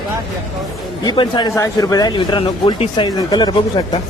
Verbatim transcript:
ही पण साडेसहाशे रुपये जाईल मित्रांनो. गोल्टी साईज आणि कलर बघू शकता.